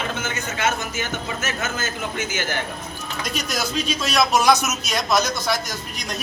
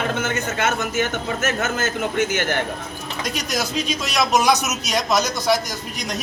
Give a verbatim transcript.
गठबंधन की सरकार बनती है तो प्रत्येक घर में एक नौकरी दिया जाएगा। देखिए तेजस्वी जी तो ये अब बोलना शुरू किया है, पहले तो शायद तेजस्वी जी नहीं